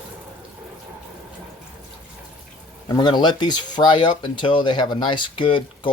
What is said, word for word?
And we're going to let these fry up until they have a nice good golden